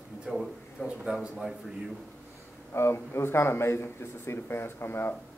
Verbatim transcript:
Can you tell, tell us what that was like for you? Um, it was kind of amazing just to see the fans come out